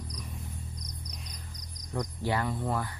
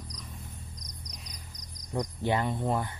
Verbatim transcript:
รถยางหัว